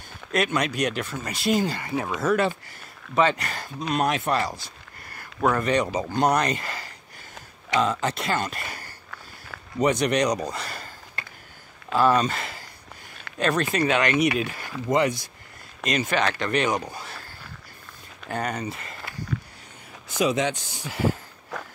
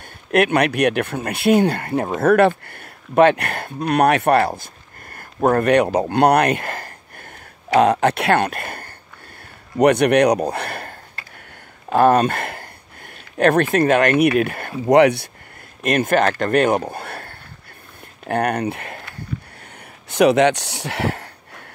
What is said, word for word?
It might be a different machine that I never heard of, but my files were available. My uh, account was available. Um, everything that I needed was, in fact, available. And so that's